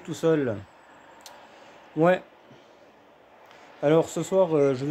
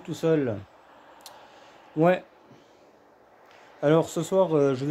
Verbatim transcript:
tout seul. Ouais. Alors ce soir, euh, je vais